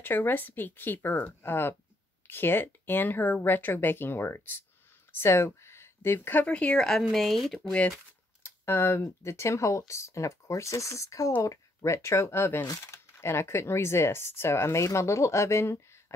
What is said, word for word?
Retro Recipe Keeper uh, kit and her retro baking words. So the cover here I made with um, the Tim Holtz, and of course this is called Retro Oven, and I couldn't resist. So I made my little oven. I